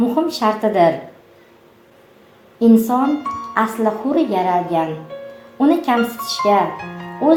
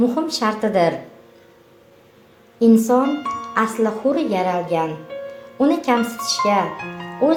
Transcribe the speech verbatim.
Muhim shartidir. Inson asli hur yaralgan. Uni kamsitishga